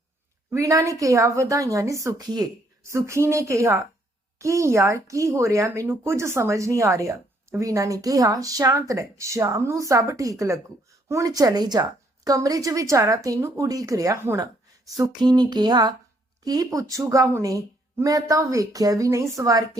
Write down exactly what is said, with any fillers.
ਵੀਣਾ ਨੇ ਕਿਹਾ, ਵਧਾਈਆਂ ਨੇ ਸੁਖੀਏ। ਸੁਖੀ ਨੇ ਕਿਹਾ, ਕੀ ਯਾਰ ਕੀ ਹੋ ਰਿਹਾ, ਮੈਨੂੰ ਕੁਝ ਸਮਝ ਨਹੀਂ ਆ ਰਿਹਾ। ਵੀਣਾ ਨੇ ਕਿਹਾ, ਸ਼ਾਂਤ ਰਹਿ, ਸ਼ਾਮ ਨੂੰ ਸਭ ਠੀਕ ਲੱਗੂ, ਹੁਣ ਚਲੇ ਜਾ, ਕਮਰੇ 'ਚ ਵਿਚਾਰਾ ਤੈਨੂੰ ਉਡੀਕ ਰਿਹਾ ਹੋਣਾ। ਸੁਖੀ ਨੇ ਕਿਹਾ, ਕੀ ਪੁੱਛੂਗਾ ਹੁਣੇ, ਮੈਂ ਤਾਂ ਵੇਖਿਆ ਵੀ ਨਹੀਂ ਸਵਾਰ ਕੇ